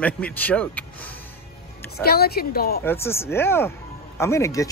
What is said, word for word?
Made me choke. Skeleton doll. That's just, yeah. I'm gonna get